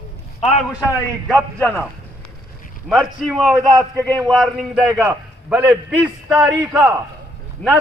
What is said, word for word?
आगुशा गप जना मर्ची मुआवजात के वार्निंग देगा भले बीस तारीख